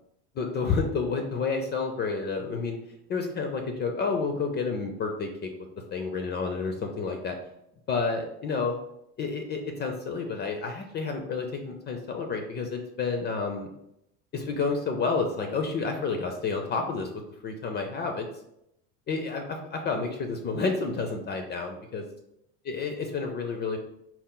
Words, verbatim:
The the the way the way I celebrated it, I mean, it was kind of like a joke, "Oh, we'll go get him birthday cake with the thing written on it," or something like that. But, you know, it it it sounds silly, but I I actually haven't really taken the time to celebrate because it's been, um it's been going so well, it's like, "Oh, shoot, I've really gotta stay on top of this with the free time I have." It's it I've I've I've gotta make sure this momentum doesn't die down because it it it's been a really, really